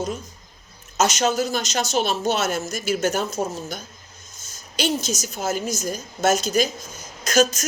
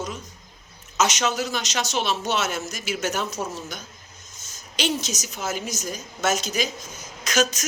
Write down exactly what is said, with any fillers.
doğru aşağıların aşağısı olan bu alemde bir beden formunda en kesif halimizle belki de katı